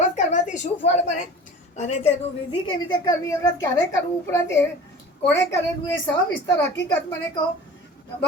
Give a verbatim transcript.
વ્રત કરવાથી શું ફળ મળે અને તેનું વિધિ કેવી રીતે કરવી, એ વ્રત ક્યારે કરવું, ઉપરાંત એ કોણે કરેલું, એ સવિસ્તર હકીકત મને કહો.